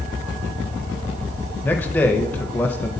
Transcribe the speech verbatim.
Next day, it took less than